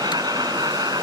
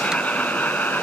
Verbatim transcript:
(no speech)